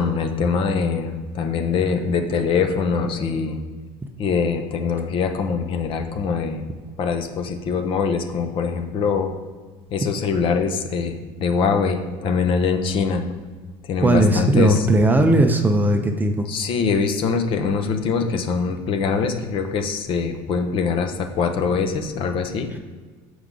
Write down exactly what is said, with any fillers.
El tema de, también de, de teléfonos y, y de tecnología como en general, como de, para dispositivos móviles, como por ejemplo esos celulares eh, de Huawei, también allá en China. Tienen ¿Cuáles? Bastantes... ¿Los plegables o de qué tipo? Sí, he visto unos, que, unos últimos que son plegables, que creo que se pueden plegar hasta cuatro veces, algo así.